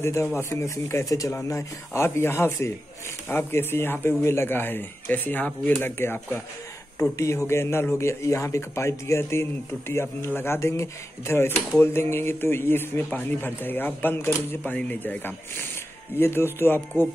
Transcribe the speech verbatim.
देता हूँ washing machine कैसे चलाना है। आप यहाँ से आप कैसे यहाँ पे हुए लगा है, कैसे यहाँ पे हुए लग गया, आपका टोटी हो गया, नल हो गया, यहाँ पे पाइप दिया थी, टोटी आप लगा देंगे, इधर ऐसे खोल देंगे तो ये इसमें पानी भर जाएगा। आप बंद कर दीजिए, पानी नहीं जाएगा। ये दोस्तों आपको